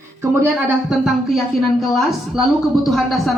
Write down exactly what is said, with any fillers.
Kemudian ada tentang keyakinan kelas, lalu kebutuhan dasar